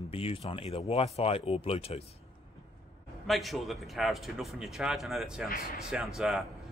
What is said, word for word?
be used on either Wi-Fi or Bluetooth. Make sure that the car is turned off when you charge. I know that sounds sounds uh,